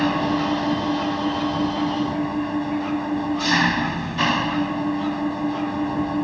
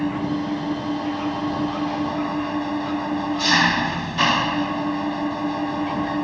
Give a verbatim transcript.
(no speech)